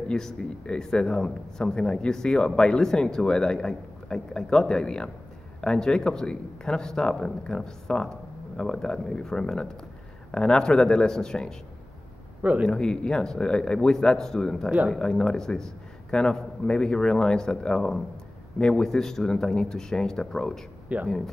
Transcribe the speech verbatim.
You see, he said um, something like, you see, by listening to it, I, I, I got the idea. And Jacob kind of stopped and kind of thought about that maybe for a minute. And after that, the lessons changed. Really? You know, he, yes, I, I, with that student, I, yeah. I, I noticed this. Kind of, maybe he realized that um, maybe with this student, I need to change the approach. Yeah. You know,